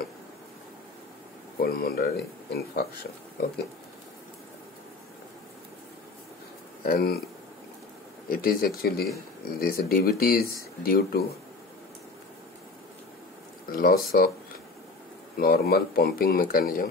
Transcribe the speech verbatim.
pulmonary infarction. Okay, and it is actually this D V T is due to loss of normal pumping mechanism